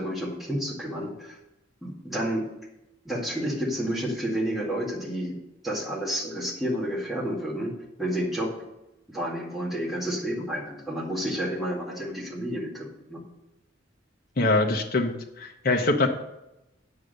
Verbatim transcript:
mich um ein Kind zu kümmern, dann natürlich gibt es im Durchschnitt viel weniger Leute, die das alles riskieren oder gefährden würden, wenn sie einen Job wahrnehmen wollen, der ihr ganzes Leben einnimmt. Weil man muss sich ja immer, man hat ja immer die Familie mit drin. Ne? Ja, das stimmt. Ja, ich glaube,